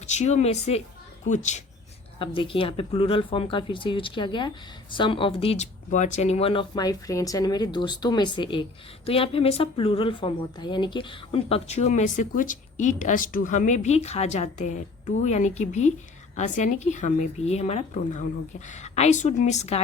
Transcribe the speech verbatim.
पक्षियों में से कुछ, अब देखिए यहाँ पे प्लूरल फॉर्म का फिर से यूज किया गया है, सम ऑफ दीज बर्ड्स यानी वन ऑफ माई फ्रेंड्स यानी मेरे दोस्तों में से एक, तो यहाँ पे हमेशा प्लूरल फॉर्म होता है, यानी कि उन पक्षियों में से कुछ ईट अस टू, हमें भी खा जाते हैं, टू यानी कि भी, अस यानी कि हमें भी, ये हमारा प्रोनाउन हो गया। I should miss guide